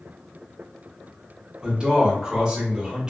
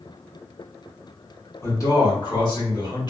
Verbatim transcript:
A dog crossing the hunter